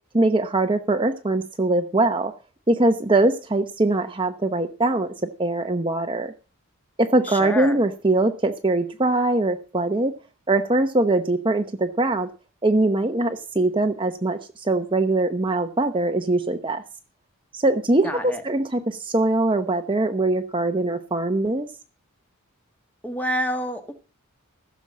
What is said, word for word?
can make it harder for earthworms to live well because those types do not have the right balance of air and water. If a garden Sure. or field gets very dry or flooded, earthworms will go deeper into the ground and you might not see them as much, so regular mild weather is usually best. So, do you have Got a it. certain type of soil or weather where your garden or farm is? Well,